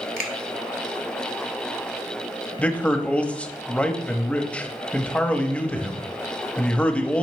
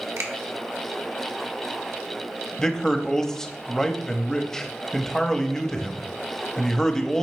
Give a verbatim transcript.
Vic heard oaths ripe and rich, entirely new to him, and he heard the old